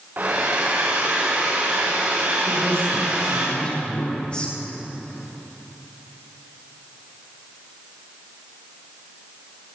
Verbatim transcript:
It was completely new experience.